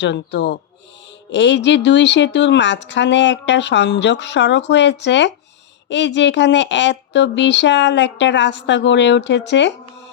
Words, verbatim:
পর্যন্ত। এই যে দুই সেতুর মাঝখানে একটা সংযোগ সড়ক হয়েছে, এই যে এখানে এত বিশাল একটা রাস্তা গড়ে উঠেছে।